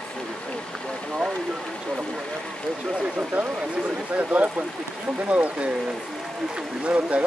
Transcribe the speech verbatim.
Primero te